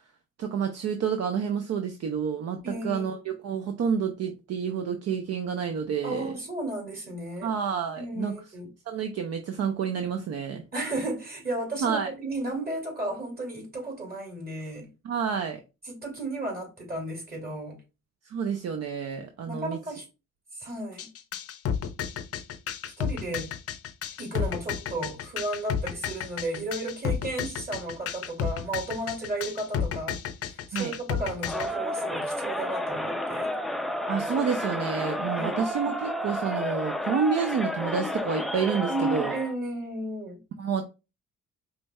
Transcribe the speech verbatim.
とか、まあ、中東とかあの辺もそうですけど、全くあええの旅行ほとんどって言っていいほど経験がないのああ、で、そうなんですね。はい。なんか、鈴木ええさんの意見めっちゃ参考になりますね。いや、私もはい。逆に南米とかは本当に行ったことないんで、はい。ずっと気にはなってたんですけど、そうですよね。あの、道。なかなかひ、はい、一人で行くのもちょっと不安だったりするので、いろいろ経験者の方とか、まあ、お友達がいる方とか、そういうはい。方からの情報はすごい貴重だなと思って。あ、そうですよね。もう私も結構その、コロンビア人の友達とかはいっぱいいるんですけああ、えど、えもう